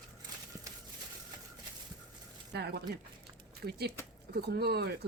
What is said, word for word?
난 알고 봤더니 그 윗집 그 건물 그